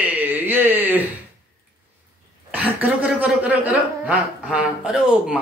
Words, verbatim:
ये हाँ, करो करो करो करो करो हाँ हाँ अरे